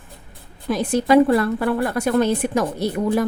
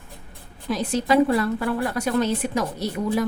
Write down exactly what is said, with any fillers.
Naisipan ko lang, parang wala kasi ako maisip na iulam.